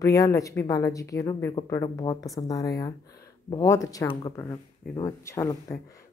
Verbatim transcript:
प्रिया लक्ष्मी बालाजी की है ना, मेरे को प्रोडक्ट बहुत पसंद आ रहा है यार, बहुत अच्छा है उनका प्रोडक्ट, यू नो अच्छा लगता है।